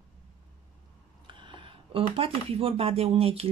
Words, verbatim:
Poate fi vorba de un echilibru